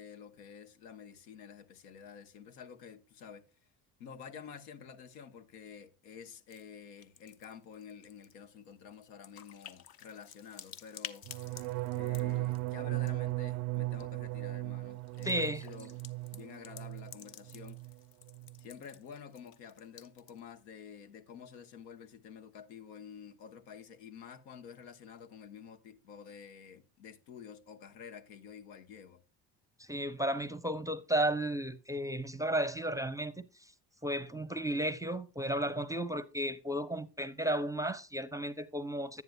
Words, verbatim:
eh, lo que es la medicina y las especialidades. Siempre es algo que, tú sabes, nos va a llamar siempre la atención porque es eh, el campo en el, en el que nos encontramos ahora mismo relacionados. Pero eh, ya verdaderamente me tengo que retirar, hermano. Sí. Eh, ha sido bien agradable la conversación. Siempre es bueno como que aprender un poco más de, de cómo se desenvuelve el sistema educativo en otros países y más cuando es relacionado con el mismo tipo de, de estudios o carreras que yo igual llevo. Sí, para mí tú fue un total, eh, me siento agradecido realmente, fue un privilegio poder hablar contigo porque puedo comprender aún más ciertamente cómo se